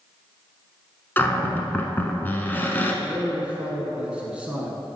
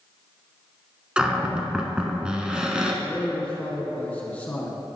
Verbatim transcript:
Very fellow, I say, son,